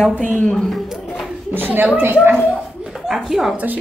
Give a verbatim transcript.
Tem... O chinelo tem... Aqui, ó, tá cheio.